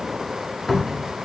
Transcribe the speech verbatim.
(no speech)